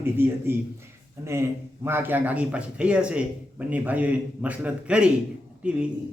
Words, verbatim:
દીધી હતી અને માં ક્યાંક આગી પાછી થઈ હશે. બંને ભાઈઓએ મસલત કરી ટીવી